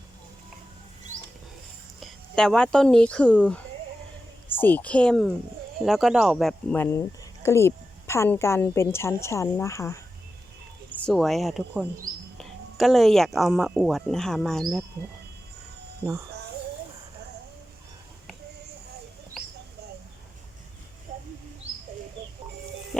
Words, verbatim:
แต่ว่าต้นนี้คือสีเข้มแล้วก็ดอกแบบเหมือนกลีบพันกันเป็นชั้นๆนะคะสวยค่ะทุกคนก็เลยอยากเอามาอวดนะคะไม้แม่ปุ๊เนาะ